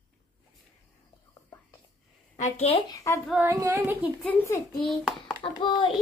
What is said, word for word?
Okay, അപ്പോൾ ഞാൻ kitchen set. അപ്പോൾ